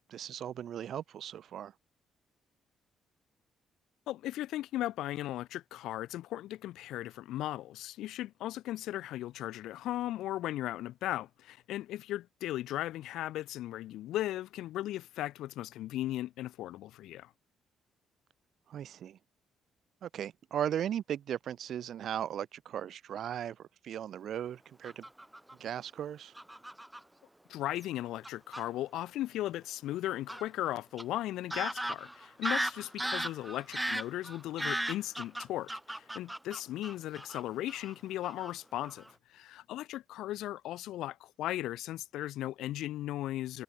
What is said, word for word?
this has all been really helpful so far. Well, if you're thinking about buying an electric car, it's important to compare different models. You should also consider how you'll charge it at home or when you're out and about. And if your daily driving habits and where you live can really affect what's most convenient and affordable for you. I see. Okay. Are there any big differences in how electric cars drive or feel on the road compared to gas cars? Driving an electric car will often feel a bit smoother and quicker off the line than a gas car. And that's just because those electric motors will deliver instant torque. And this means that acceleration can be a lot more responsive. Electric cars are also a lot quieter since there's no engine noise